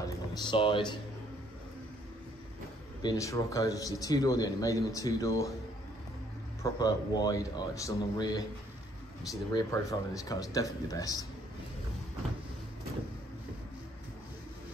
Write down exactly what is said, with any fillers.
On the side. Being a Scirocco, obviously two door, they only made them in two door. Proper wide arches on the rear. You see the rear profile of this car is definitely the best.